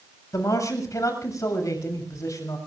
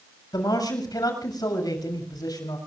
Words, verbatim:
The Martians cannot consolidate any position on